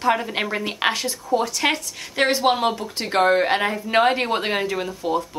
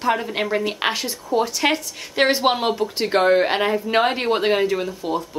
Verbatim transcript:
part of an Ember in the Ashes quartet. There is one more book to go, and I have no idea what they're going to do in the fourth book.